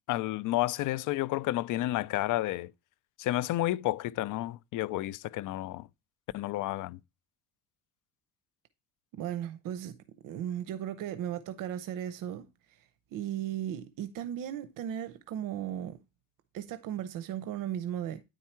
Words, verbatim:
al no hacer eso, yo creo que no tienen la cara de... Se me hace muy hipócrita, ¿no? Y egoísta que no, que no lo hagan. Bueno, pues mm, yo creo que me va a tocar hacer eso y, y también tener como esta conversación con uno mismo de